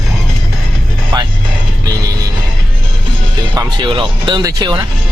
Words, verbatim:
ไปนี่นี่นี่ถึงความชิลเราเติมแต่ชิลนะ